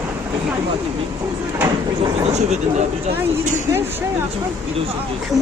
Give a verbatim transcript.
Peki kim hakim? yüz otuzda çevirdin ya. Ben yirmi beş şey yaptım.